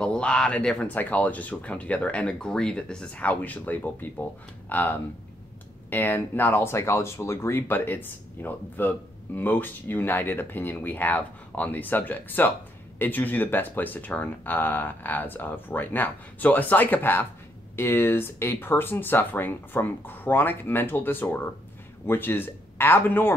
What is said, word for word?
A lot of different psychologists who have come together and agree that this is how we should label people. Um, and not all psychologists will agree, but it's, you know, the most united opinion we have on these subjects. So it's usually the best place to turn uh, as of right now. So a psychopath is a person suffering from chronic mental disorder, which is abnormal